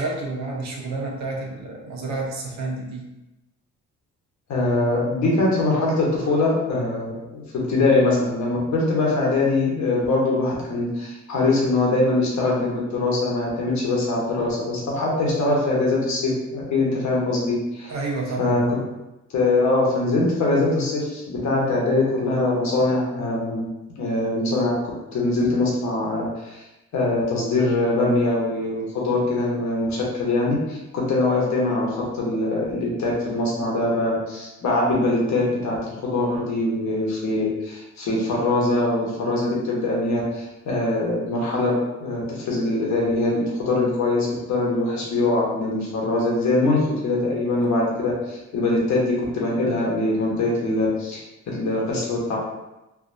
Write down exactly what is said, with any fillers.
بعد الشغلانة بتاعت مزرعة السفند دي. آه، دي كانت في مرحلة الطفولة، آه، في ابتدائي مثلا. لما كبرت بقى في إعدادي، آه، برضو الواحد كان حريص إن هو دايما يشتغل جنب الدراسة، ما يعتمدش بس على الدراسة بس، أو حتى يشتغل في أجازات الصيف. أكيد أنت فاهم قصدي. أيوة طبعا. فكنت اه فنزلت في أجازات الصيف بتاعة إعدادي كلها مصانع. آم، آه، مصانع. كنت نزلت مصنع آه، تصدير بامية وخضار كده مشكل يعني. كنت أنا واقف دايما على خط ال- الإنتاج في المصنع ده، ب- بعبي الباليتات بتاعة الخضار دي في في الفرازة، والفرازة دي بتبدأ إن هي آه، مرحلة آه، تفرز ال- اللي هي الخضار الكويس، والخضار الوحش بيقع من الفرازة دي زي المنخل كده تقريبا. وبعد كده الباليتات دي كنت بنقلها لمنطقة ال- الغسل والطعم.